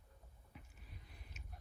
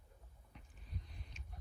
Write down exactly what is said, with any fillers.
(no speech)